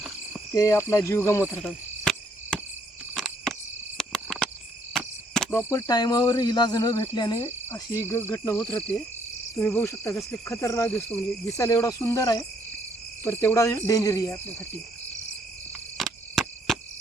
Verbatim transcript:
ते आपला जीव गमवत राहतात. प्रॉपर टायमावर इलाज न भेटल्याने अशी ग घटना होत राहते. तुम्ही बघू शकता कसले खतरनाक दिसतो, म्हणजे दिसायला एवढा सुंदर आहे पर तेवढा डेंजरही आहे आपल्यासाठी.